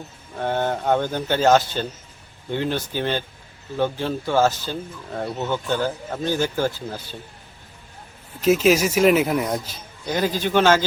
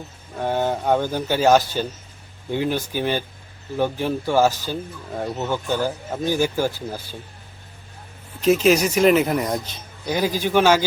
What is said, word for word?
আবেদনকারী আসছেন, বিভিন্ন স্কিমের লোকজন তো আসছেন, উপভোক্তারা আপনি দেখতে পাচ্ছেন আসছেন। কে কে এসেছিলেন এখানে আজ? এখানে কিছুক্ষণ আগে